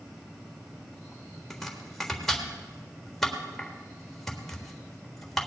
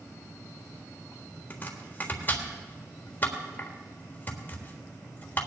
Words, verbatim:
(no speech)